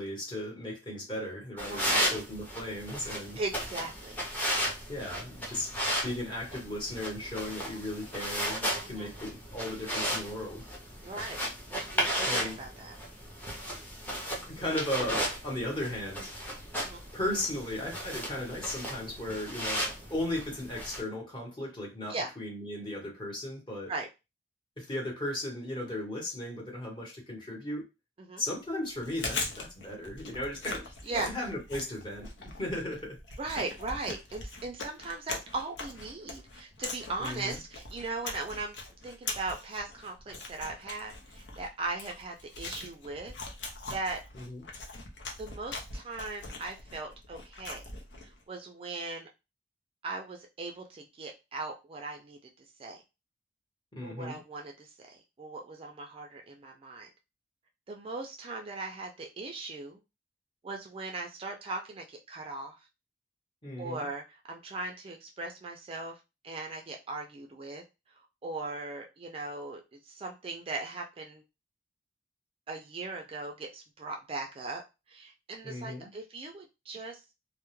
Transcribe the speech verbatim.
is to make things better rather than stoking the flames. And exactly. Yeah, just being an active listener and showing that you really care can make the, all the difference in the world. Right. Um, about that. Kind of uh, on the other hand, personally, I find it kind of nice sometimes where, you know, only if it's an external conflict, like not yeah. between me and the other person, but right. if the other person, you know, they're listening, but they don't have much to contribute, mm-hmm. sometimes for me, that's that's better. You know, just kind of yeah. just having a place to vent. right, right. And, and sometimes that's all we need, to be honest. Mm-hmm. You know, when, I, when I'm thinking about past conflicts that I've had, that I have had the issue with, that mm-hmm. the most time I felt okay was when I was able to get out what I needed to say, mm-hmm. or what I wanted to say, or what was on my heart or in my mind. The most time that I had the issue was when I start talking, I get cut off, mm-hmm. or I'm trying to express myself and I get argued with, or, you know, it's something that happened a year ago gets brought back up. And it's like, Mm-hmm. if you would just